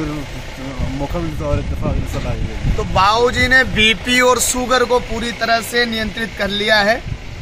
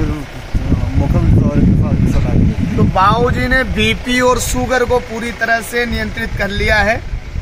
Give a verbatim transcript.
तो बाबूजी ने बीपी और शुगर को पूरी तरह से नियंत्रित कर लिया है।